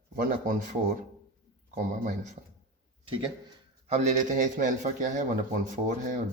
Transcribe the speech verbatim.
One upon four comma minus one. ठीक है, हम ले लेते हैं इसमें अल्फ़ा क्या है, वन अपॉन फोर है और